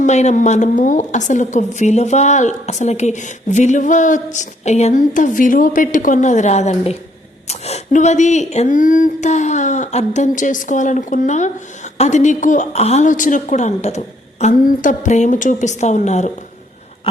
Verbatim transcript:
మైన మనము అసలు ఒక విలువ అసలుకి విలువ ఎంత విలువ పెట్టుకున్నది రాదండి. నువ్వు అది ఎంత అర్థం చేసుకోవాలనుకున్నా అది నీకు ఆలోచనకు కూడా అంటదు. అంత ప్రేమ చూపిస్తూ ఉన్నారు.